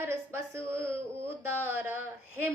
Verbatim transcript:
परस बस उदारा हे